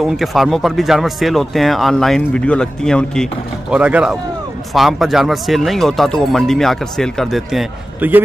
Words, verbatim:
उनके फार्मों पर भी जानवर सेल होते हैं, ऑनलाइन वीडियो लगती हैं उनकी, और अगर फार्म पर जानवर सेल नहीं होता तो वो मंडी में आकर सेल कर देते हैं। तो ये